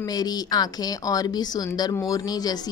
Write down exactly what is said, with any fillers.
मेरी आंखें और भी सुंदर मोरनी जैसी